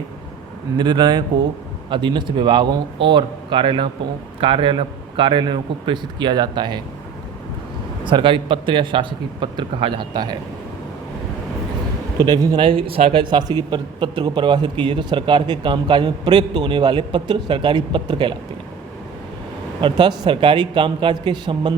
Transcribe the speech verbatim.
निर्णय को अधीनस्थ विभागों और कार्यालयों कार्यालय कार्यालयों को प्रेषित किया जाता है। सरकारी पत्र या शासकीय पत्र कहा जाता है। तो डेफिनेशन है सरकारी शासकीय पत्र को परिभाषित कीजिए तो सरकार के कामकाज में प्रयुक्त होने वाले पत्र सरकारी पत्र कहलाते हैं। अर्थात सरकारी कामकाज के संबंध